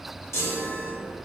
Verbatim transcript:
(no speech)